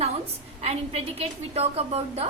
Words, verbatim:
nouns, and in predicate we talk about the